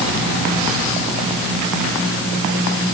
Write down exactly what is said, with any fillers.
(no speech)